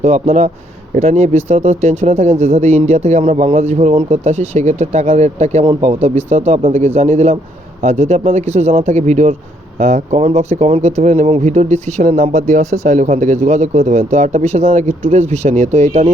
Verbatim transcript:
তো আপনারা এটা নিয়ে বিস্তারিত টেনশনে থাকেন যে যদি ইন্ডিয়া থেকে আমরা বাংলাদেশ ভ্রমণ করতে আসি সেক্ষেত্রে টাকার রেটটা কেমন পাবো, তো বিস্তারিত আপনাদেরকে জানিয়ে দিলাম। আর যদি আপনাদের কিছু জানা থাকে ভিডিওর কমেন্ট বক্সে কমেন্ট করতে পারেন এবং ভিডিওর ডিসক্রিপশনে নাম্বার দেওয়া আছে, চাইলে ওখান থেকে যোগাযোগ করতে পারেন। তো আরেকটা বিষয় জানা কি ট্যুরিস্ট ভিসা নিয়ে, তো এটা নিয়ে